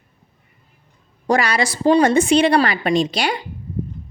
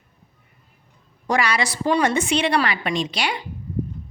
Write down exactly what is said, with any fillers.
ஒரு அரை ஸ்பூன் வந்து சீரகம் ஆட் பண்ணியிருக்கேன்.